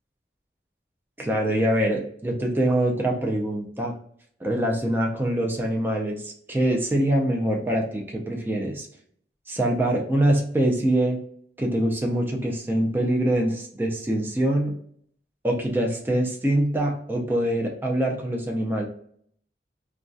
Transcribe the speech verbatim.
Claro, y a ver, yo te tengo otra pregunta relacionada con los animales. ¿Qué sería mejor para ti? ¿Qué prefieres? ¿Salvar una especie que te guste mucho que esté en peligro de, ex- de extinción o que ya esté extinta o poder hablar con los animales?